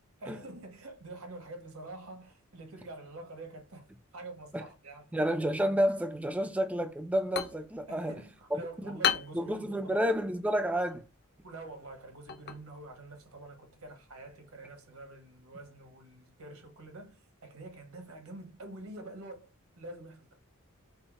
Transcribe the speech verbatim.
دي حاجه من الحاجات بصراحه اللي ترجع للعلاقه دي، كانت حاجه في مصلحتي يعني. يعني مش عشان نفسك، مش عشان شكلك قدام نفسك، لا. والله كان جزء كبير بتبص في منه المراية والله. بالنسبة لك عادي. لا والله كان جزء كبير منه قوي عشان نفسي، طبعا انا كنت كاره حياتي وكاره نفسي بقى بالوزن والكرش وكل ده، لكن هي كانت دافع جامد قوي ليا بقى، اللي هو لازم يحصل ده.